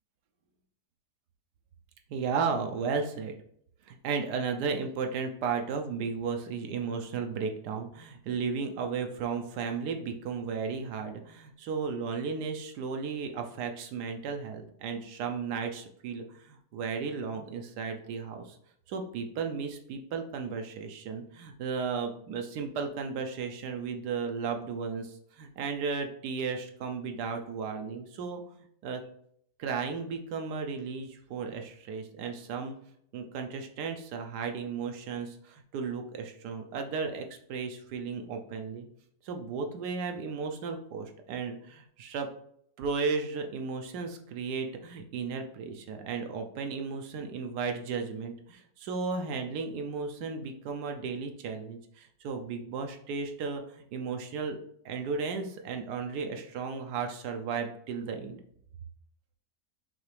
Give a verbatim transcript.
Yeah, well said. And another important part of Big Boss is emotional breakdown. Living away from family become very hard. So loneliness slowly affects mental health and some nights feel very long inside the house. So people miss people conversation, uh, simple conversation with the loved ones, and uh, tears come without warning. So uh, crying become a release for stress, and some mm, contestants uh, hide emotions to look strong. Other express feeling openly. So both way have emotional cost, and suppressed emotions create inner pressure, and open emotion invite judgment. So handling emotion become a daily challenge. So Big Boss test uh, emotional endurance, and only a strong heart survive till the end.